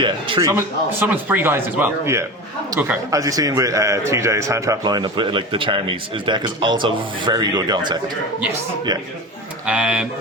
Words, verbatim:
Yeah, three. Summon, summons three guys as well. Yeah. Okay. As you've seen with uh, T J's hand trap lineup, with like the Charmies, his deck is also very good going second. Yes. Yeah. Um,